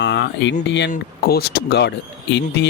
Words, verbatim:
Indian cost card இந்திய